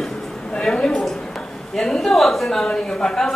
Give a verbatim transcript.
எந்த ஒர்க் நீங்க பட்டா